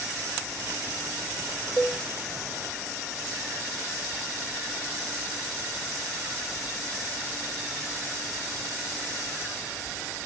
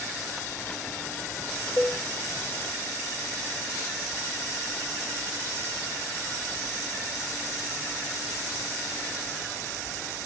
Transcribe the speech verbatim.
(no speech)